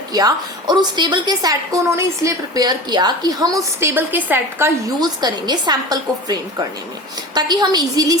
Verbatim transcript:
किया और उस टेबल के सेट को उन्होंने इसलिए प्रिपेयर किया कि हम उस टेबल के सेट का यूज करेंगे सैंपल को फ्रेम करने में, ताकि हम इजीली